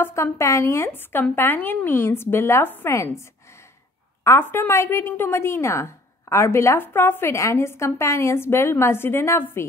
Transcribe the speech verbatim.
of companions. Companion means beloved friends. After migrating to Medina, our beloved Prophet and his companions built Masjid Nabawi.